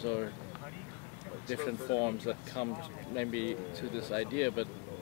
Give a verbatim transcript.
or different forms that come maybe to this idea, but